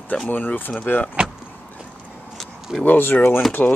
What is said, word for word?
that moon roofing a bit. We will zero in close.